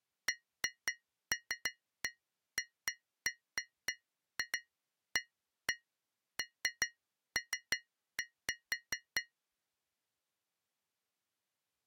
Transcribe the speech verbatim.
(no speech)